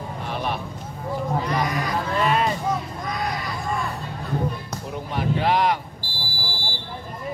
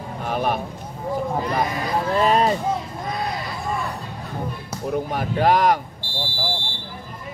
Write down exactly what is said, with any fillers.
Alah, sembilan. Burung madang.